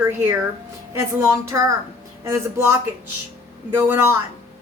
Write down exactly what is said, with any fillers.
here, and it's long term, and there's a blockage going on.